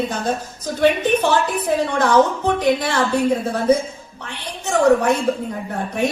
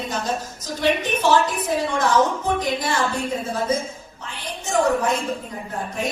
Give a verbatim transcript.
So twenty forty செவனோட output என்ன அப்படிங்கறது வந்து பயங்கர ஒரு வைப். நீங்க